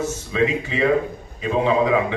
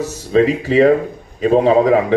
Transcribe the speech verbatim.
very clear এবং আমাদের